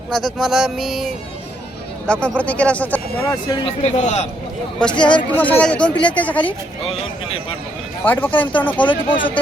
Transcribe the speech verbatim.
आता तुम्हाला मी दाखवण्याचा प्रयत्न केला असता. पस्तीस हजार किंमत सांगायचे. दोन पिल्ले आहेत त्याच्या खाली पाठ बकरा मित्रांनो, क्वालिटी पाहू शकता.